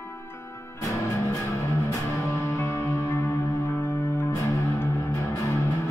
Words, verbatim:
(no speech)